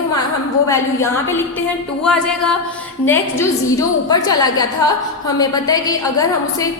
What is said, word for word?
हम वो वैल्यू यहाँ पे लिखते हैं, टू आ जाएगा। नेक्स्ट जो ज़ीरो ऊपर चला गया था, हमें पता है कि अगर हम उसे